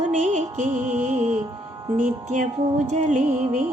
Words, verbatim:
నిత్య పూజలివి